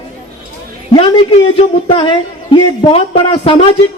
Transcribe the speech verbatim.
यानी कि ये जो मुद्दा है ये एक बहुत बड़ा सामाजिक